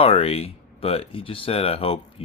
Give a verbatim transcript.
sorry, but he just said, I hope you